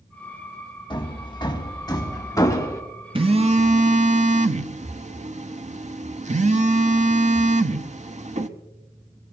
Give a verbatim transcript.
(no speech)